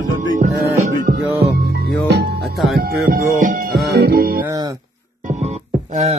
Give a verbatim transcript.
Uh, yo, yo, attends un peu, bro. Uh, uh, uh.